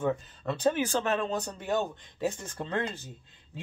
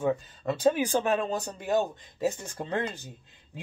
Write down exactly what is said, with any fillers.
I'm telling you, somebody wants them to be over. That's this community.